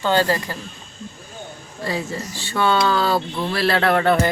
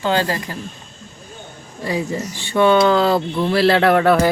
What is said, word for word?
হয় দেখেন এই যে সব ঘুমে লাডা বাডা হয়ে